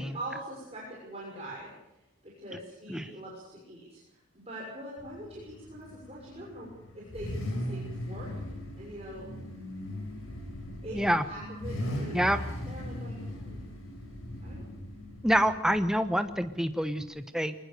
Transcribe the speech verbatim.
They all suspected one guy because he loves to eat. But we're like, "Why would you eat someone else's lunch? You don't know if they because they work and, you know, ate Yeah. half of it and then Yep. left there." I'm like, "I don't." Now, I know one thing people used to take